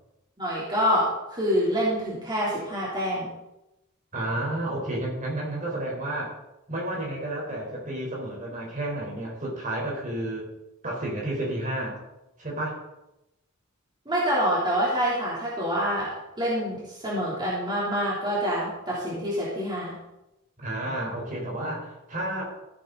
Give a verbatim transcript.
หน่อยก็คือเล่นถึงแค่สิบห้าแต้มอ่าโอเคงั้นงั้นงั้นงั้นก็แสดงว่าไม่ว่ายังไงก็แล้วแต่จะตีเสมอกันมาแค่ไหนเนี่ยสุดท้ายก็คือตัดสินกันที่เซตที่ห้าใช่ปะไม่ตลอดแต่ว่าใช่ค่ะถ้าเกิดว่าเล่นเสมอกันมากๆก็จะตัดสินที่เซตที่ห้า อ่าโอเคแต่ว่าถ้า